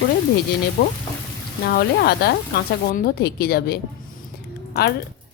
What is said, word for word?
করে ভেজে নেব, না হলে আদা কাঁচা গন্ধ থেকে যাবে। আর